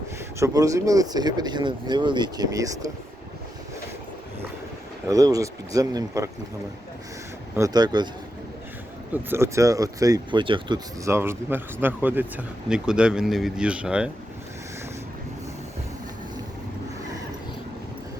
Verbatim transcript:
Щоб ви розуміли, це Гюбінгени невелике місто, але вже з підземними паркінгами. Отак от. Оця, оцей потяг тут завжди знаходиться, нікуди він не від'їжджає.